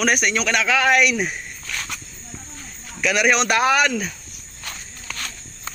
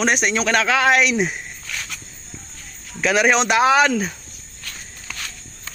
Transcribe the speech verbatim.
Unes na inyong kinakain. Ganari ang daan.